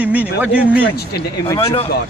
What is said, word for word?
What do you mean? What do you mean? In the image of God.